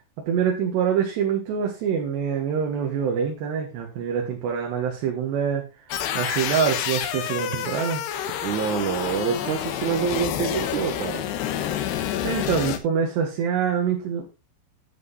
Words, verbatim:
A primeira temporada eu achei muito assim, meio, meio, meio violenta, né? A primeira temporada, mas a segunda é. Achei da hora. Você já assistiu a segunda temporada? Não, não, eu não assisti, mas eu não sei se eu, cara. Então, começa assim, ah, eu me entendo.